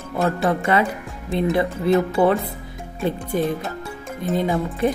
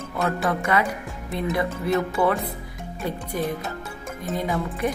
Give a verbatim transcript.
AutoCAD window view ports click ചെയ്യുക. ഇനി നമുക്ക്